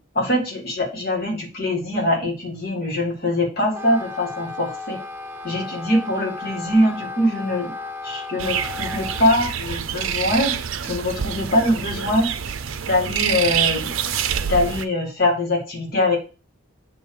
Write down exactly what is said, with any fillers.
En fait, j'avais du plaisir à étudier, mais je ne faisais pas ça de façon forcée. J'étudiais pour le plaisir, du coup, je ne, je ne retrouvais pas le besoin, je ne retrouvais pas le besoin d'aller, euh, d'aller faire des activités avec